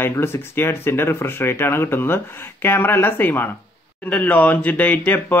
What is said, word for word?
അതിൻ്റെ sixty ഹെർട്സിന്റെ refresh rate ആണ് കിട്ടുന്നത്. ക്യാമറ എല്ലാം സെയിം ആണ്. ഇതിന്റെ ലോഞ്ച് ഡേറ്റ് എപ്പോൾ